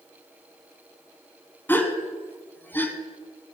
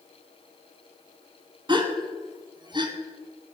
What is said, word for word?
(no speech)